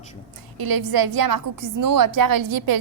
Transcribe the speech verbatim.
Il a vis-à-vis à Marco Cousineau, Pierre-Olivier Pelletier.